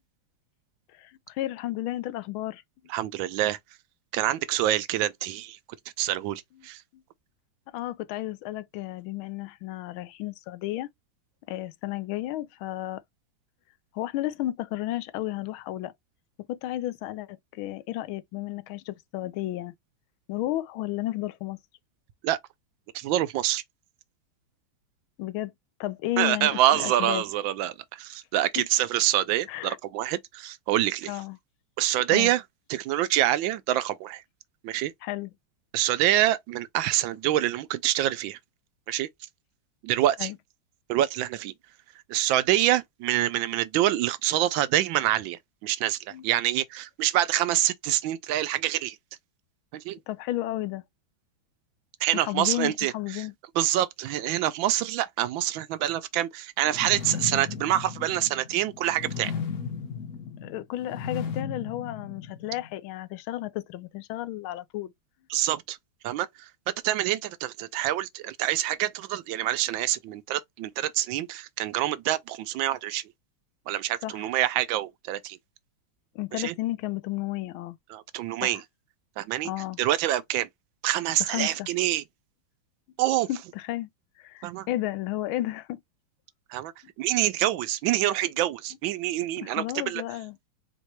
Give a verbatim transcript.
بخير الحمد لله، أنت إيه الأخبار؟ الحمد لله. كان عندك سؤال كده انت كنت تسأله لي. اه كنت عايزة أسألك، آه، بما إن احنا رايحين السعودية آه، السنة الجاية، فهو احنا لسه ما استقرناش قوي هنروح أو لأ. فكنت عايزة أسألك، آه، ايه رأيك بما إنك عشت في السعودية، نروح ولا نفضل في مصر؟ لا، بتفضلوا في مصر. بجد؟ طب ايه يعني أس- بهزر الأسباب؟ بهزر، لا لا. لا، اكيد تسافر السعوديه، ده رقم واحد. هقول لك ليه. اه. قول. السعوديه تكنولوجيا عاليه، ده رقم واحد. ماشي. حلو. السعوديه من احسن الدول اللي ممكن تشتغل فيها. ماشي. دلوقتي، حلو. في الوقت اللي احنا فيه، السعوديه من من من الدول اللي اقتصاداتها دايما عاليه مش نازله. يعني ايه؟ مش بعد خمس ست سنين تلاقي الحاجه غليت. ماشي. طب حلو قوي ده. هنا في مصر محافظين انت، محافظين. بالظبط. ه- هنا في مصر لا، مصر احنا بقالنا في كام، يعني في حاله س- سنتين بالمعنى الحرفي، بقالنا سنتين كل حاجه بتاعت. آه، كل حاجة بتعلى، اللي هو مش هتلاحق يعني، هتشتغل هتصرف هتشتغل على طول. بالظبط، فاهمه. فانت تعمل ايه؟ انت بت- بتحاول ت- انت عايز حاجه تفضل. يعني معلش انا اسف، من ثلاث من ثلاث سنين كان جرام الذهب ب خمسمية وواحد وعشرين، ولا مش عارف صح. ثمانمائة حاجه و30. من ثلاث ماشي. سنين كان ب ثمانمائة، اه. ب ثمانمائة. صح. فاهماني؟ اه. دلوقتي بقى بكام؟ ب خمسة آلاف بخمسة. جنيه اوف. تخيل. فاهمه؟ ايه ده اللي هو ايه ده؟ فاهمه؟ مين يتجوز؟ مين هيروح يتجوز؟ مين مين مين انا مكتب. خلاص بقى.